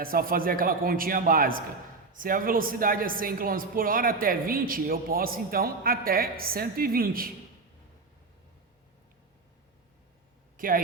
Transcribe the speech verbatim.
É só fazer aquela continha básica. Se a velocidade é cem quilômetros por hora até vinte, eu posso então até cento e vinte.